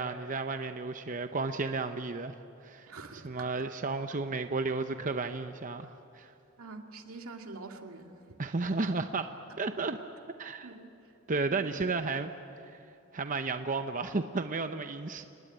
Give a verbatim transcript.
你在外面留学光鲜亮丽的，什么小红书美国留子刻板印象啊，实际上是老鼠人。对，但你现在还还蛮阳光的吧，没有那么阴湿。